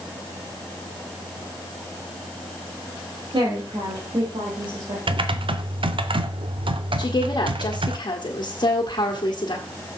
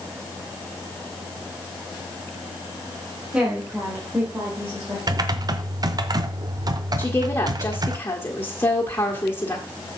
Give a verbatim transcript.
Very proud, replied Missus Wren. She gave it up just because it was so powerfully seductive.